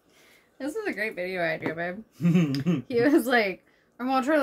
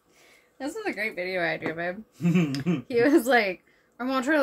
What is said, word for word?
This is a great video idea, babe. He was like, I'm gonna try